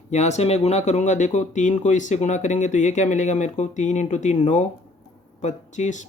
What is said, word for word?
यहाँ से मैं गुणा करूँगा, देखो तीन को इससे गुणा करेंगे तो ये क्या मिलेगा मेरे को, तीन इंटू तीन नौ, पच्चीस